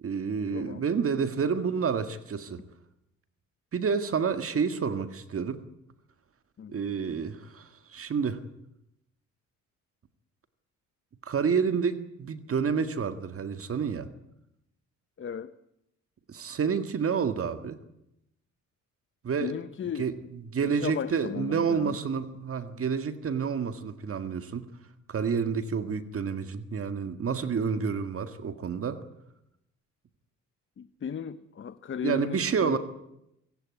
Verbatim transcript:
Ee, Tamam. benim de hedeflerim bunlar açıkçası. Bir de sana şeyi sormak istiyorum. Hı. Ee, şimdi kariyerinde bir dönemeç vardır her insanın ya. Evet. Seninki ne oldu abi? Ve Benimki ge- işe gelecekte ne başlamadım ya. olmasını ha gelecekte ne olmasını planlıyorsun? Kariyerindeki o büyük dönemecin yani nasıl bir öngörün var o konuda? Benim ha- Yani bir kariyerimin şey ola ilk